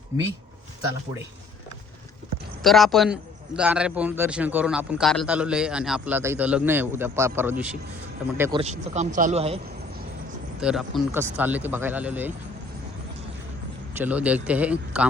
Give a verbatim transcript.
मी. चला पुढे. तर आपण जाणारे पण दर्शन करून आपण कार्याला चालवलं आहे आणि आपलं आता इथं लग्न आहे उद्या पा परवा दिवशी. त्यामुळे डेकोरेशनचं काम चालू आहे. तर आपण कसं चाललं ते बघायला आलेलो आहे. चलो देखते हैं काम